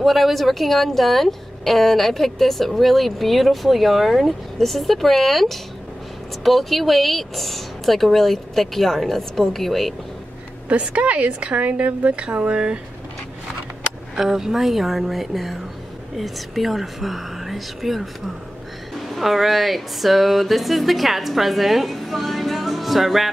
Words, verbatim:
what I was working on done, and I picked this really beautiful yarn. This is the brand. It's bulky weight. It's like a really thick yarn. That's bulky weight. The sky is kind of the color of my yarn right now. It's beautiful. It's beautiful. Alright, so this is the cat's present. So I wrapped